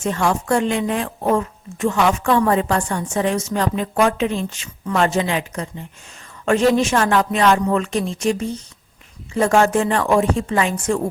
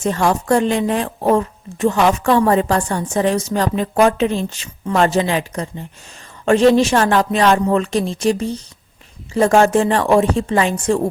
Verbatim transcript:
से हाफ कर लेना है और जो हाफ का हमारे पास आंसर है उसमें आपने क्वार्टर इंच मार्जिन ऐड करना है और ये निशान आपने आर्म होल के नीचे भी लगा देना और हिप लाइन से